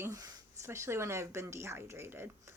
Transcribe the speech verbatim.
especially when I've been dehydrated.